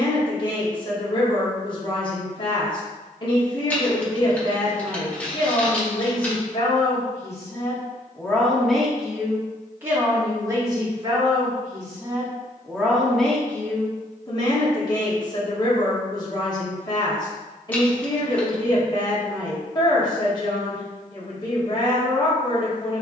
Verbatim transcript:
at the gate said the river was rising fast, and he feared it would be a bad night. "Get on, you lazy fellow," he said, "or I'll make you. Get on, you lazy fellow," he said, "or I'll make you." The man at the gate said the river was rising fast, and he feared it would be a bad night. "Sure," said John, "it would be rather awkward if one of